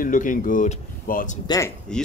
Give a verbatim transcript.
looking good, but then